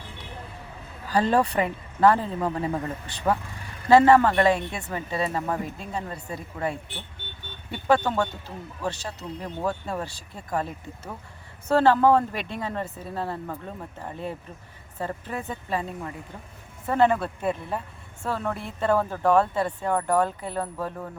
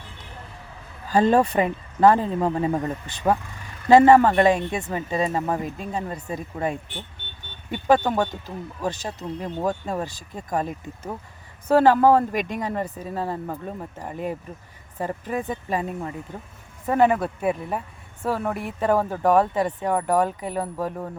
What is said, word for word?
Hello friend, ನಾನು ನಿಮ್ಮ ಮನೆ ಮಗಳು ಪುಷ್ಪ. ನನ್ನ ಮಗಳ ಎಂಗೇಜ್ಮೆಂಟಲ್ಲೇ ನಮ್ಮ ವೆಡ್ಡಿಂಗ್ ಆ್ಯನಿವರ್ಸರಿ ಕೂಡ ಇತ್ತು. ಇಪ್ಪತ್ತೊಂಬತ್ತು ತುಂಬ ವರ್ಷ ತುಂಬಿ ಮೂವತ್ತನೇ ವರ್ಷಕ್ಕೆ ಕಾಲಿಟ್ಟಿತ್ತು. ಸೊ ನಮ್ಮ ಒಂದು ವೆಡ್ಡಿಂಗ್ ಆ್ಯನಿವರ್ಸರಿನ ನನ್ನ ಮಗಳು ಮತ್ತು ಅಳಿಯ ಇಬ್ಬರು ಸರ್ಪ್ರೈಸಾಗಿ ಪ್ಲ್ಯಾನಿಂಗ್ ಮಾಡಿದರು. ಸೊ ನನಗೆ ಗೊತ್ತೇ ಇರಲಿಲ್ಲ. ಸೊ ನೋಡಿ, ಈ ಥರ ಒಂದು ಡಾಲ್ ತರಿಸಿ ಆ ಡಾಲ್ ಕೈಲಿ ಒಂದು ಬಲೂನು